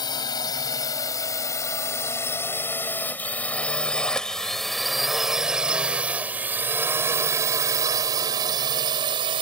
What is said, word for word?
(no speech)